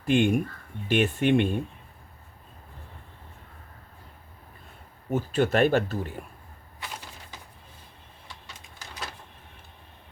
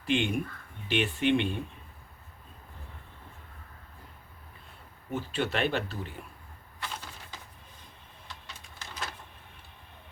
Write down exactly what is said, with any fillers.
তিন ডেসিমি উচ্চতায় বা দূরে।